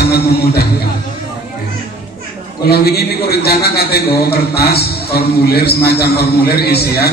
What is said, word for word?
sangat memudahkan. Kalau ingin ikut rencana katanya bawa kertas formulir, semacam formulir isian